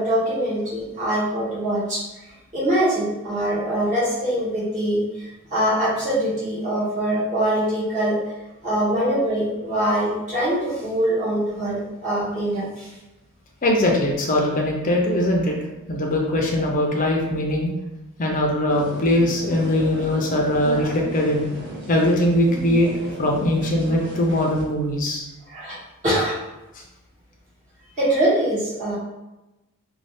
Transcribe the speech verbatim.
documentary I got to watch. Imagine her uh, wrestling with the uh, absurdity of her political uh, maneuvering while trying to hold on to her uh, kingdom. Exactly, it's all connected, isn't it? The big question about life, meaning, and our uh, place in the universe are uh, reflected in everything we create, from ancient myth to modern movies. It really is. Uh,